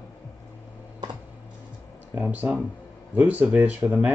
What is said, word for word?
Got him something. Vucevic for the Mavs.